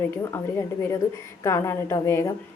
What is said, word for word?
ും അവർ രണ്ടുപേരും അത് കാണാൻ കേട്ടോ വേഗം